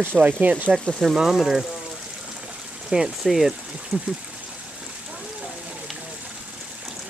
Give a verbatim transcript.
So I can't check the thermometer. Can't see it.